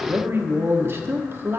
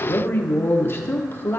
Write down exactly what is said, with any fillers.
every wall is still cloud.